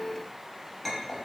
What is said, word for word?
(no speech)